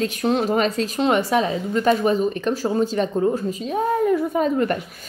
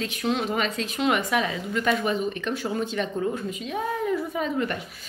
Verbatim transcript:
sélection, dans la sélection, ça, la double page oiseau. Et comme je suis remotive à colo, je me suis dit, ah, je veux faire la double page.